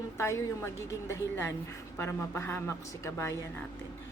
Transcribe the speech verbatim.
tayo yung magiging dahilan para mapahamak si kabayan natin.